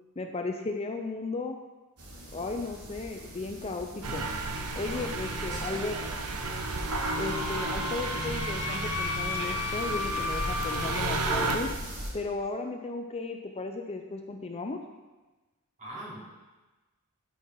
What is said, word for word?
Me parecería un mundo, ay, no sé, bien caótico. Oye, este, Albert, este, ha estado súper interesante pensar en esto, yo creo que me deja pensando bastante, pero ahora me tengo que ir, ¿te parece que después continuamos? Ah,